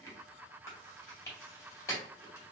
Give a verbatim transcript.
(no speech)